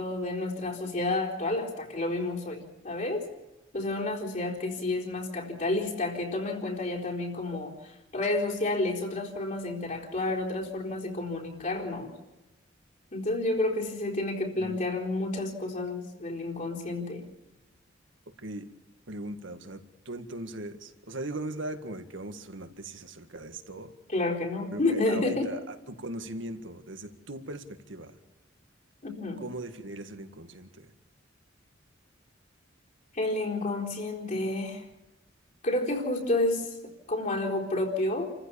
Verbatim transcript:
de nuestra sociedad actual hasta que lo vimos hoy, ¿sabes? O sea, una sociedad que sí es más capitalista, que toma en cuenta ya también como redes sociales, otras formas de interactuar, otras formas de comunicarnos. Entonces yo creo que sí se tiene que plantear muchas cosas del inconsciente. Ok, pregunta, o sea, tú entonces, o sea, digo, no es nada como de que vamos a hacer una tesis acerca de esto, Claro que no. pero que ahorita, a tu conocimiento, desde tu perspectiva, Ujú. ¿cómo definirías el inconsciente? El inconsciente, creo que justo es como algo propio,